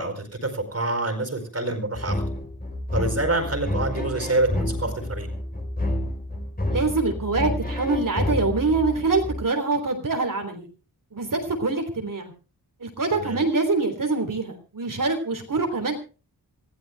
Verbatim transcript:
أو تتكتب في القاعة الناس بتتكلم بالراحة أكتر. طب إزاي بقى نخلّي القواعد دي جزء ثابت من ثقافة الفريق؟ لازم القواعد تتحول لعادة يومية من خلال تكرارها وتطبيقها العملي، وبالذات في كل اجتماع. القادة تمام. كمان لازم يلتزموا بيها ويشارك ويشكروا كمان